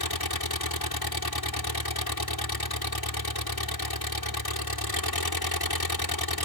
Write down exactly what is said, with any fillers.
(no speech)